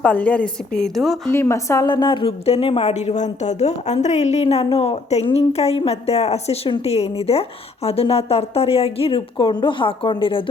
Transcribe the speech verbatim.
ಪಲ್ಯ ರೆಸಿಪಿ ಇದು. ಇಲ್ಲಿ ಮಸಾಲನ ರುಬ್ದೇನೆ ಮಾಡಿರುವಂಥದ್ದು. ಅಂದರೆ ಇಲ್ಲಿ ನಾನು ತೆಂಗಿನಕಾಯಿ ಮತ್ತು ಹಸಿ ಶುಂಠಿ ಏನಿದೆ ಅದನ್ನು ತರಕಾರಿಯಾಗಿ ರುಬ್ಕೊಂಡು ಹಾಕ್ಕೊಂಡಿರೋದು.